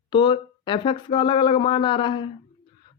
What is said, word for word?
तो F x का अलग अलग मान आ रहा है।